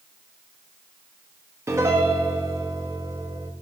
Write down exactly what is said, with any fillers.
(no speech)